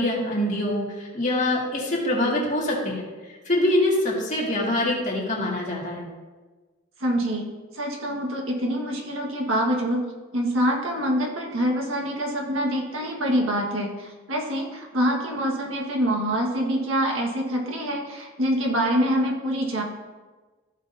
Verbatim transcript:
या अंधियों या इससे प्रभावित हो सकते हैं, फिर भी इन्हें सबसे व्यावहारिक तरीका माना जाता है। समझी। सच कहूँ तो इतनी मुश्किलों के बावजूद इंसान का मंगल पर घर बसाने का सपना देखना ही बड़ी बात है। वैसे वहाँ के मौसम या फिर माहौल से भी क्या ऐसे खतरे हैं जिनके बारे में हमें पूरी जान